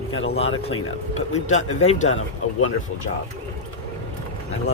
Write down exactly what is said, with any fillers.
Got a lot of cleanup, but we've done. They've done a, a wonderful job.